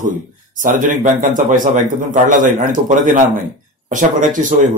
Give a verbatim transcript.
होईल. सार्वजनिक बँकांचा पैसा बँकेतून काढला जाईल आणि तो परत येणार नाही, अशा प्रकारची सोय होईल.